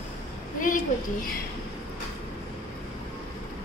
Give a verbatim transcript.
Really quickly.